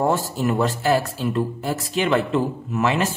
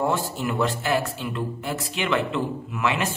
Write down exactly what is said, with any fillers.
cos inverse x into x square by two minus